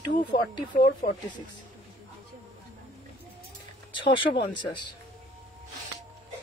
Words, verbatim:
two forty four forty six ছশো পঞ্চাশ